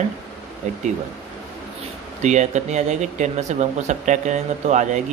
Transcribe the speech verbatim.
Eighty one. तो यह कितनी आ जाएगी, टेन में से वन को सब्ट्रैक्ट करेंगे तो आ जाएगी